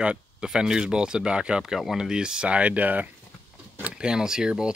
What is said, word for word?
Got the fenders bolted back up. Got one of these side uh, panels here bolted.